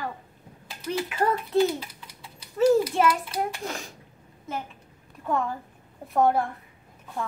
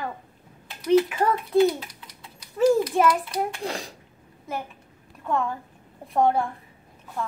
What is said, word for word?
We cooked it. We just cooked it. Look, the corn, the photo.